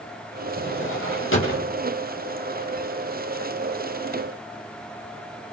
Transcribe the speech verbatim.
(no speech)